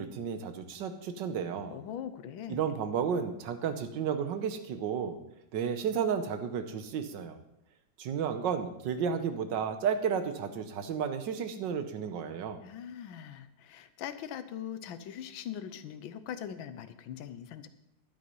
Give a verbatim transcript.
루틴이 자주 추천, 추천돼요. 어, 그래. 이런 방법은 잠깐 집중력을 환기시키고 뇌에 신선한 자극을 줄 수 있어요. 중요한 건 길게 하기보다 짧게라도 자주 자신만의 휴식 신호를 주는 거예요. 아, 짧게라도 자주 휴식 신호를 주는 게 효과적이라는 말이 굉장히 인상적.